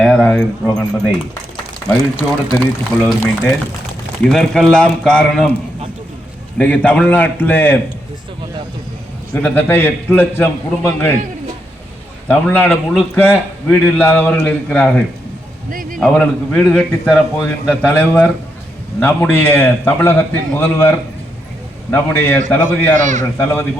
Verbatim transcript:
தயாராக இருக்கிறோம் என்பதை மகிழ்ச்சியோடு தெரிவித்துக் கொள்ள விரும்புகின்றேன். இதற்கெல்லாம் காரணம் இன்றைக்கு தமிழ்நாட்டில் கிட்டத்தட்ட எட்டு லட்சம் குடும்பங்கள் தமிழ்நாடு முழுக்க வீடு இல்லாதவர்கள் இருக்கிறார்கள். அவர்களுக்கு வீடு கட்டித்தரப்போகின்ற தலைவர் நம்முடைய தமிழகத்தின் முதல்வர் நம்முடைய தளபதியார் அவர்கள் தளபதி